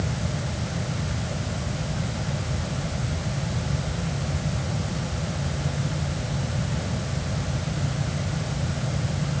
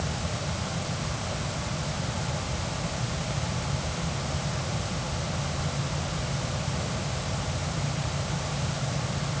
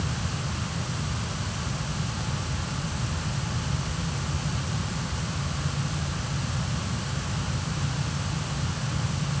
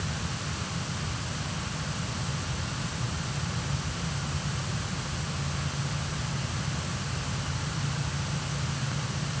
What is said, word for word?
(no speech)